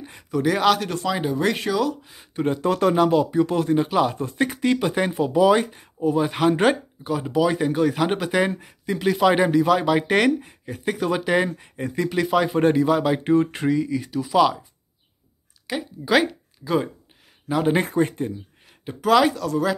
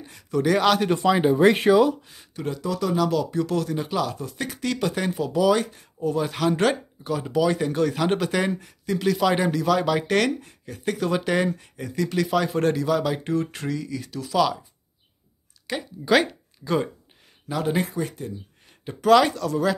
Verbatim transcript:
So they asked you to find the ratio to the total number of pupils in the class. So sixty percent for boys over one hundred, because the boys and girls is one hundred percent. Simplify them, divide by ten, get six over ten, and simplify further, divide by two, three is to five. Okay, great, good. Now the next question. The price of a